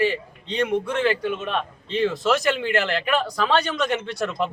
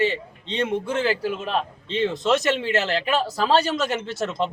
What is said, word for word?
ఈ ముగ్గురు వ్యక్తులు కూడా ఈ సోషల్ మీడియాలో ఎక్కడ సమాజంలో కనిపించారు.